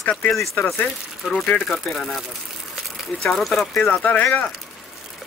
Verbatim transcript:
इसका तेज इस तरह से रोटेट करते रहना है बस, ये चारों तरफ तेज आता रहेगा